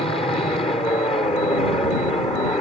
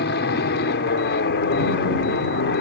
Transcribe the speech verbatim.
(no speech)